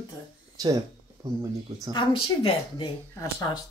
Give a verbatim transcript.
Ce, mânicuța? Am și verde, așa.